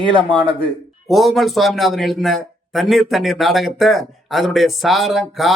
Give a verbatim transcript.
நீளமானது. கோமல் சுவாமிநாதன் எழுதின தண்ணீர் தண்ணீர் நாடகத்தை அதனுடைய சாரம்